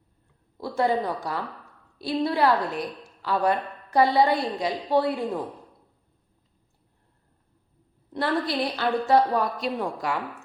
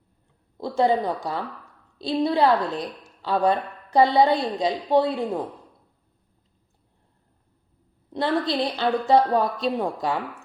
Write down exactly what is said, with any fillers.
ഉത്തരം നോക്കാം. ഇന്നു രാവിലെ അവർ കല്ലറയിങ്കൽ പോയിരുന്നു. നമുക്കിനി അടുത്ത വാക്യം നോക്കാം.